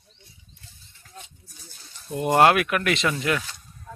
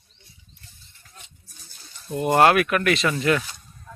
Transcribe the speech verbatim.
તો આવી કન્ડિશન છે.